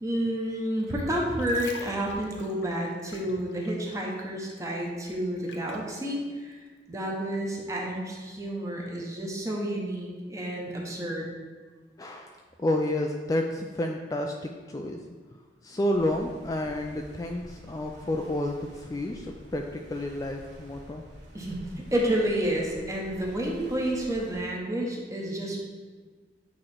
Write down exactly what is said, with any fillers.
Mm, for comfort, I often go back to The Hitchhiker's Guide to the Galaxy. Douglas Adams' humor is just so unique and absurd. Oh, yes, that's a fantastic choice. So long, and thanks uh, for all the fish, practically life motto. It really is. And the way he plays with language is just